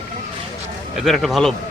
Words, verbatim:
একবার একটা ভালো